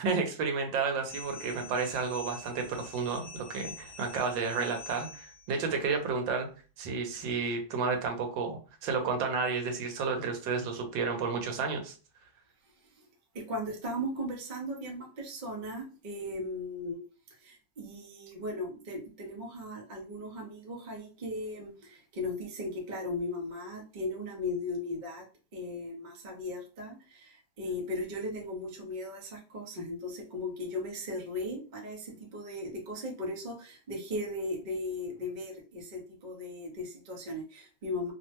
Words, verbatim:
experimentar algo así porque me parece algo bastante profundo lo que me acabas de relatar. De hecho, te quería preguntar si, si tu madre tampoco se lo contó a nadie, es decir, solo entre ustedes lo supieron por muchos años. Eh, Cuando estábamos conversando había más personas, eh, y bueno, te- tenemos a- algunos amigos ahí que, que nos dicen que, claro, mi mamá tiene una mediunidad eh, más abierta, eh, pero yo le tengo mucho miedo a esas cosas, entonces como que yo me cerré para ese tipo de, de cosas y por eso dejé de, de- de ver ese tipo de, de situaciones. Mi mamá